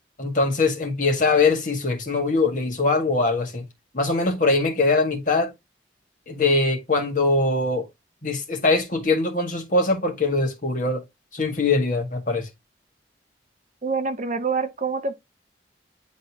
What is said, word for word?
Entonces empieza a ver si su exnovio le hizo algo o algo así. Más o menos por ahí me quedé a la mitad de cuando dis- está discutiendo con su esposa porque lo descubrió su infidelidad, me parece. Bueno, en primer lugar, ¿cómo te